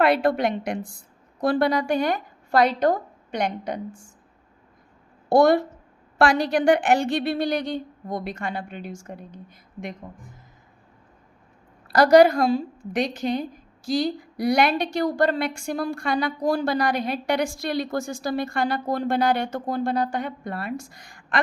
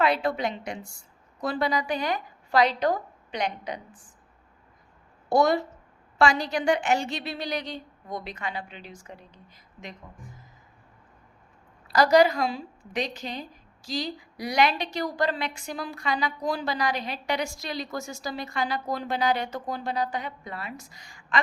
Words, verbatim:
Phytoplanktons. कौन बनाते हैं? फाइटोप्लैंक्टन्स। और पानी के अंदर एल्गी भी मिलेगी, वो भी खाना प्रोड्यूस करेगी। देखो अगर हम देखें कि लैंड के ऊपर मैक्सिमम खाना कौन बना रहे हैं, टेरेस्ट्रियल इकोसिस्टम में खाना कौन बना रहे हैं, तो कौन बनाता है? प्लांट्स।